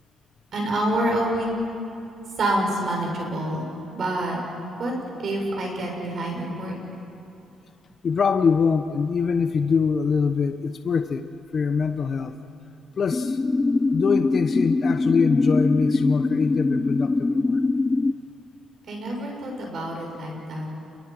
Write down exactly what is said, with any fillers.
An hour a week sounds manageable, but what if I get behind at work? You probably won't, and even if you do a little bit, it's worth it for your mental health. Plus, doing things you actually enjoy makes you more creative and productive at work. I never thought about it like that.